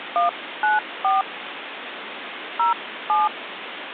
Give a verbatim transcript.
(no speech)